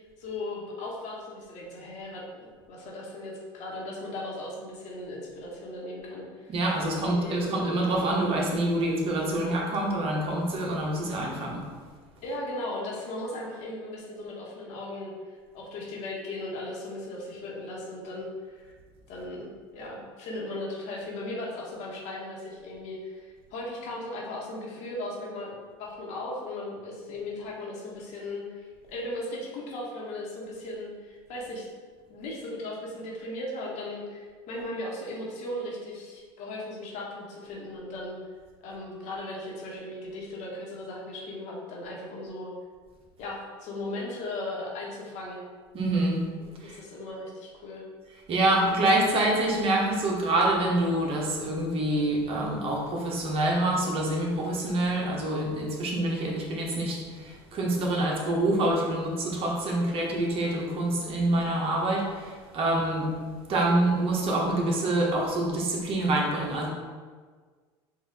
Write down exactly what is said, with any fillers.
So b aufwachst und dich so denkst so: „Hä, wann was war das denn jetzt grade?“ Und dass man daraus auch so 'n bisschen Inspiration dann nehmen kann. Ja, also es kommt es kommt immer drauf an, du weißt nie, wo die Inspiration herkommt, aber dann kommt sie und dann musst du sie einfangen. Ja, genau. Und das man muss einfach eben 'n bisschen so mit offenen Augen auch durch die Welt gehen und alles so 'n bisschen auf sich wirken lassen und dann dann, ja, findet man da total viel. Bei mir war das auch so beim Schreiben, dass ich irgendwie häufig kam's dann einfach aus 'nem Gefühl raus. Manchmal wacht man auf und dann ist es irgendwie 'n Tag, man ist so 'n bisschen entweder man ist richtig gut drauf oder man ist so 'n bisschen, weiß nicht, nicht so gut drauf, bisschen deprimierter und dann manchmal haben mir auch so Emotionen richtig geholfen, so 'n Startpunkt zu finden und dann, ähm, grade wenn ich jetzt zum Beispiel irgendwie Gedichte oder kürzere Sachen geschrieben habe, dann einfach um so ja, so Momente einzufangen. Mhm. Das ist immer richtig cool. Ja, gleichzeitig merke ich so, grade wenn du das irgendwie, ähm, auch professionell machst oder semi-professionell, also in inzwischen bin ich ich bin jetzt nicht Künstlerin als Beruf, aber ich benutze trotzdem Kreativität und Kunst in meiner Arbeit, ähm, dann musst du auch 'ne gewisse auch so Disziplin reinbringen. Also